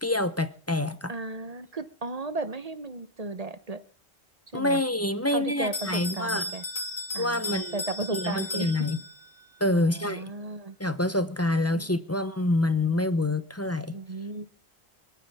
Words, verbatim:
เปรี้ยวแปลกๆอ่ะ อาคืออ๋อแบบไม่ให้มันเจอแดดด้วยใช่ไหมไม่ไม่เท่าที่แกแน่ใจประสบการว่าณ์ของแกอาว่ามันแต่จากประสกินแล้วบการณ์คือ มันเป็นยังไงเอออ๋อใช่จากประสบการณ์แล้วคิดว่ามันไม่เวิร์กเท่าไหร่อืม